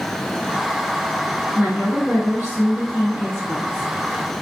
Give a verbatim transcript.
My mother weathers soon became experts.